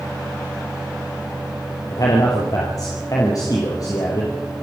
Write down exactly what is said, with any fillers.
I've had enough of bats and mosquitoes, yeah.